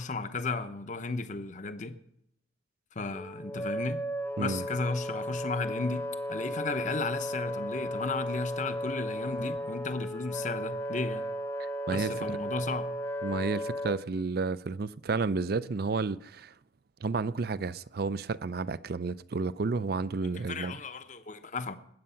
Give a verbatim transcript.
على كذا موضوع هندي في الحاجات دي، فانت فاهمني. بس امم كذا اخش اخش معهد هندي، الاقيه فجاه بيقل على السعر. طب ليه؟ طب انا اقعد ليه اشتغل كل الايام دي وانت تاخد الفلوس بالسعر ده ليه يعني؟ ما هي بس الفكرة فالموضوع صعب. ما هي الفكرة في ال... في الهنود فعلا بالذات ان هو ال... هم عندهم كل حاجة جاهزة، هو مش فارقة معاه بقى الكلام اللي انت بتقوله ده كله، هو عنده ال- وتغيير الموضوع. العمله برضه بيبقى نفع.